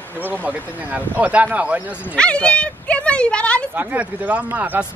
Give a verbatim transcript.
Nebo komakitenye ngal. Oh, tano ako nyo sinye. Ay, ke mai baranis. Banget kityo kama kas